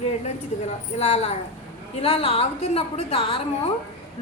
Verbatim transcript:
బ్లేడ్లోంచి ఇలా ఇలా ఇలా లాగుతున్నప్పుడు దారము